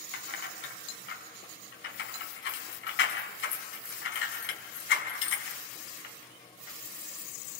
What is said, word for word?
(no speech)